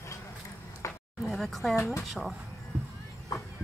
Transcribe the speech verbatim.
We have a Clan Mitchell.